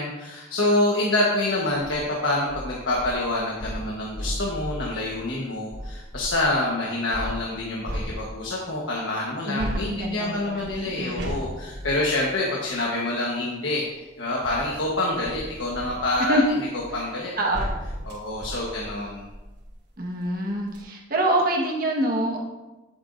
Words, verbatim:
So, in that way naman kahit papaano 'pag nagpapaliwanag ka naman ng gusto mo, ng layunin mo, basta mahinahon lang din yung pakikipag-usap mo, kalmahan mo lang, Mm, maintindihan ka ganun. naman nila, eh, Mm. oo. Pero siyempre 'pag sinabi mo lang hindi, 'di ba, parang ikaw pang galit, ikaw na nga paanim, ikaw pang galit, 'di ba? Oo. Oo, so gano'n. Hmm, pero okey din yun 'no?